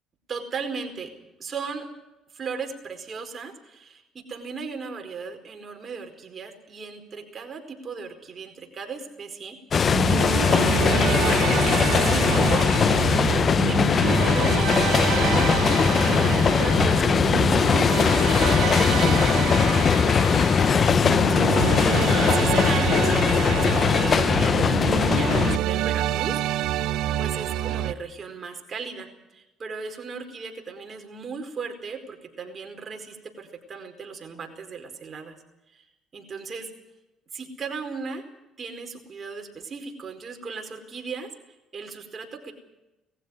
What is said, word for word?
Totalmente. Son flores preciosas y también hay una variedad enorme de orquídeas y entre cada tipo de orquídea, entre cada especie, así será en México, por ejemplo, el orquídea pequeña que se da en Veracruz, pues es como de región más cálida, pero es una orquídea que también es muy fuerte porque también resiste perfectamente los embates de las heladas. Entonces, sí, cada una tiene su cuidado específico. Entonces, con las orquídeas, el sustrato que